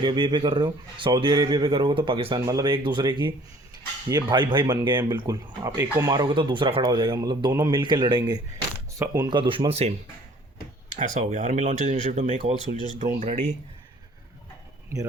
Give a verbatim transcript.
Arabia पे कर रहे हो, सऊदी अरेबिया पे करोगे तो पाकिस्तान, मतलब एक दूसरे की ये भाई भाई बन गए हैं बिल्कुल। आप एक को मारोगे तो दूसरा खड़ा हो जाएगा, मतलब दोनों मिल के लड़ेंगे, उनका दुश्मन सेम, ऐसा हो गया। Army launches initiative to make all soldiers drone ready.